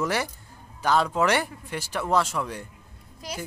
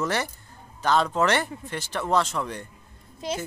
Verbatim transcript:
বলে তারপরে ফেসটা ওয়াশ হবে।